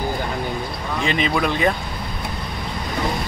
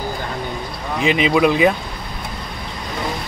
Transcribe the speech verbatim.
ये नींबू डल गया।